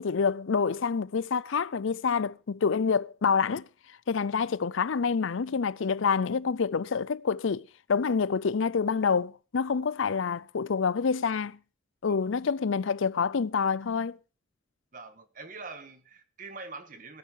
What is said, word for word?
chị được đổi sang một visa khác là visa được chủ doanh nghiệp bảo lãnh. Thì thành ra chị cũng khá là may mắn khi mà chị được làm những cái công việc đúng sở thích của chị, đúng ngành nghề của chị ngay từ ban đầu. Nó không có phải là phụ thuộc vào cái visa. Ừ, nói chung thì mình phải chịu khó tìm tòi thôi. Dạ vâng, em nghĩ là cái may mắn chỉ đến